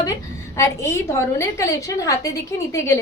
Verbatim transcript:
আর এই ধরনের কালেকশন হাতে দেখে নিতে গেলে